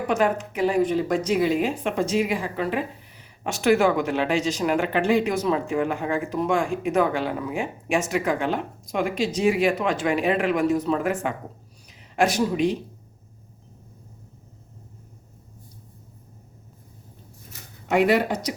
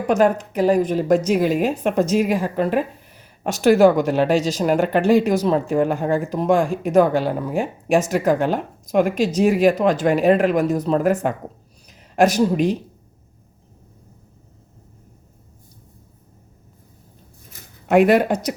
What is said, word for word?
ಪದಾರ್ಥಕ್ಕೆಲ್ಲ usually ಬಜ್ಜಿಗಳಿಗೆ ಸ್ವಲ್ಪ ಜೀರಿಗೆ ಹಾಕ್ಕೊಂಡ್ರೆ ಅಷ್ಟು ಇದು ಆಗೋದಿಲ್ಲ ಡೈಜೆಷನ್. ಅಂದರೆ ಕಡಲೆ ಹಿಟ್ಟು ಯೂಸ್ ಮಾಡ್ತೀವಲ್ಲ, ಹಾಗಾಗಿ ತುಂಬ ಇದು ಆಗೋಲ್ಲ, ನಮಗೆ ಗ್ಯಾಸ್ಟ್ರಿಕ್ ಆಗೋಲ್ಲ. ಸೊ ಅದಕ್ಕೆ ಜೀರಿಗೆ ಅಥವಾ ಅಜ್ವೈನ್ ಎರಡರಲ್ಲಿ ಒಂದು ಯೂಸ್ ಮಾಡಿದ್ರೆ ಸಾಕು. ಅರಿಶಿನ ಹುಡಿ, ಐದಾರು ಅಚ್ಚ